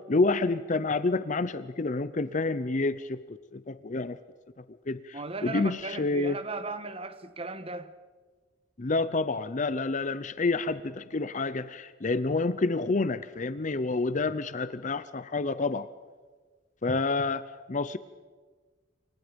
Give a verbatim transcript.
لو واحد انت معدتك معاه مش قد كده ممكن فاهم يكشف قصتك ويعرف قصتك وكده، ما هو ده اللي ودي انا مش بتكلم فيه، انا بقى بعمل عكس الكلام ده. لا طبعا، لا لا لا لا مش اي حد تحكي له حاجه، لان هو يمكن يخونك فاهمني، و- وده مش هتبقى احسن حاجه طبعا. فنصيحة